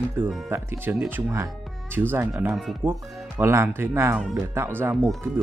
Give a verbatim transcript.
tường tại thị trấn Địa Trung Hải, trứ danh ở Nam Phú Quốc, và làm thế nào để tạo ra một cái biểu